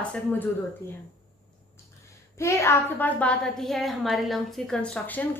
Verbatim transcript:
खासियत मौजूद होती है। फिर आपके पास बात आती है हमारे लंग्स की कंस्ट्रक्शन